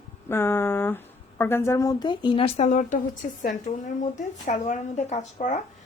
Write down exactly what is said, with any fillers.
organza মধ্যে, inner সালোয়ারটা হচ্ছে সেন্ট্রনের মধ্যে, সালোয়ারের মধ্যে কাজ করা,